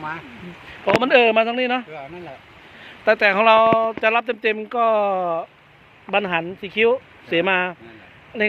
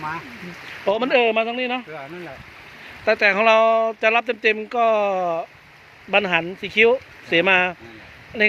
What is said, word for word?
โอ้มันเออมาทั้งนี้เนาะนั่นแหละแต่แต่ของเราจะรับเต็มๆก็บรรหันสีคิ้วเสมาใน